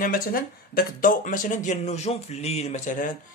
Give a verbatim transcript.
مثلا داك الضوء مثلا ديال النجوم في الليل مثلا